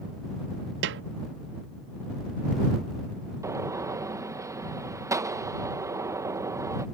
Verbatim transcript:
(no speech)